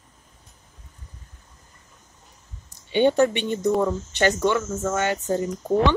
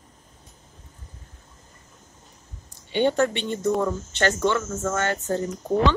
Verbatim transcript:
Это Бенидорм. Часть города называется Ринкон.